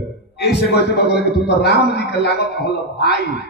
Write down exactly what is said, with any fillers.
ऐसे कहते बगल के तू तो राम जी के लागत हल भाई